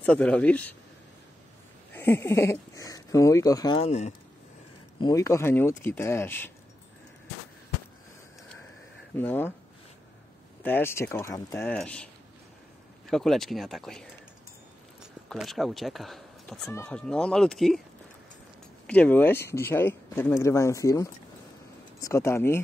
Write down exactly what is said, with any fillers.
Co ty robisz? Mój kochany. Mój kochaniutki też. No. Też cię kocham, też. Tylko kuleczki nie atakuj. Kuleczka ucieka pod samochód. No, malutki. Gdzie byłeś dzisiaj, jak nagrywałem film z kotami?